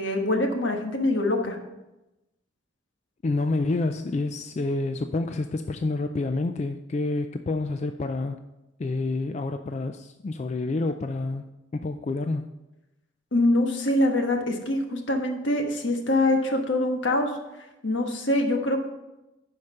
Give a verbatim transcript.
eh, vuelve como a la gente medio loca. No me digas, y es, eh, supongo que se está esparciendo rápidamente. ¿Qué, qué podemos hacer para eh, ahora para s- sobrevivir o para un poco cuidarnos? No sé, la verdad, es que justamente sí está hecho todo un caos. No sé, yo creo